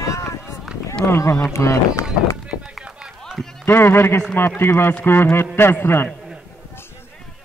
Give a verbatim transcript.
और वहां पर दो ओवर की समाप्ति के बाद स्कोर है दस रन।